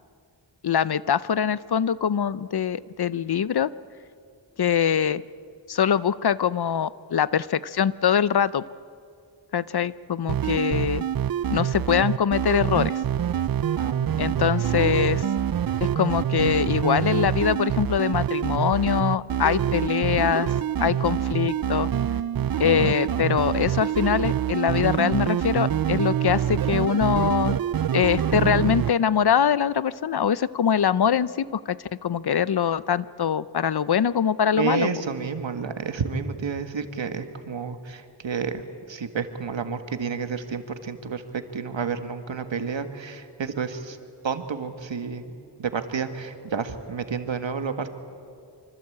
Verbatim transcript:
la metáfora en el fondo como de, del libro, que solo busca como la perfección todo el rato, ¿cachai? Como que no se puedan cometer errores. Entonces es como que igual en la vida, por ejemplo, de matrimonio, hay peleas, hay conflictos, eh, pero eso al final, en la vida real me refiero, es lo que hace que uno eh, esté realmente enamorada de la otra persona, o eso es como el amor en sí, pues, ¿cachai? Como quererlo tanto para lo bueno como para lo malo, pues. Eso mismo, la- eso mismo te iba a decir, que es como que si ves como el amor que tiene que ser cien por ciento perfecto y no va a haber nunca una pelea, eso es tonto, po. Si de partida, ya s- metiendo de nuevo la parte